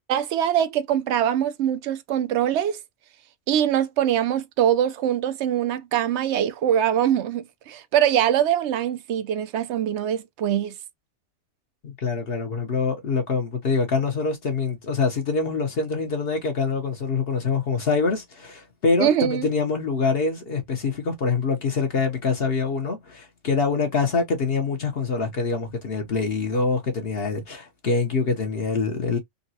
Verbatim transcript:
Hacía de que comprábamos muchos controles y nos poníamos todos juntos en una cama y ahí jugábamos. Pero ya lo de online sí, tienes razón, vino después. Claro, claro. Por ejemplo, lo como te digo, acá nosotros también, o sea, sí tenemos los centros de internet que acá lo- nosotros lo conocemos como cybers, pero también Ujú. teníamos lugares específicos. Por ejemplo, aquí cerca de mi casa había uno que era una casa que tenía muchas consolas, que digamos que tenía el Play dos, que tenía el GameCube, que tenía el, el